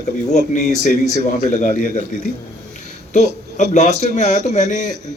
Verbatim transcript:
कभी वो अपनी सेविंग से वहाँ पे लगा लिया करती थी। तो अब लास्ट ईयर में आया तो मैंने